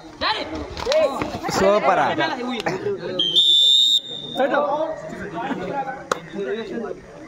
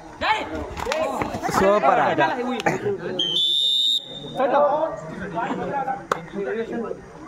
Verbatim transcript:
super